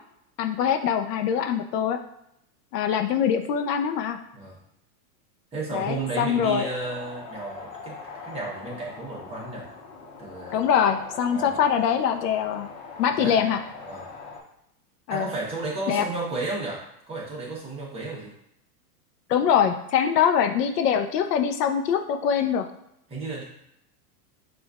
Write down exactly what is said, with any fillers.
Ăn có hết đâu, hai đứa ăn một tô đó. À, làm cho người địa phương ăn đó mà. Ờ. Thế xong Đấy, hôm đấy xong mình đi rồi. uh, đèo cái cái đèo bên cạnh phố Hồ Đồng Văn này. Từ Đúng rồi, xong xuất phát ở đấy là đèo Mã Pì Lèng hả? Ờ. À, có Ừ, phải chỗ đấy có đẹp. sông Nho Quế không nhỉ? Có phải chỗ đấy có sông Nho Quế không gì? Đúng rồi, sáng đó là đi cái đèo trước hay đi sông trước tôi quên rồi. Hình như là